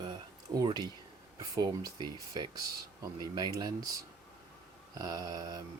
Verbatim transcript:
uh, already performed the fix on the main lens, um,